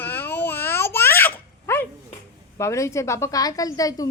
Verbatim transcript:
बाबा विचार बाबा काय करताय तुम्ही?